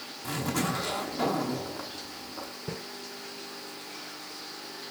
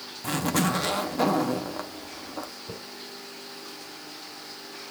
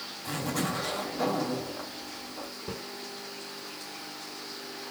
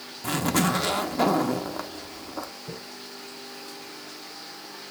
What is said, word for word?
(no speech)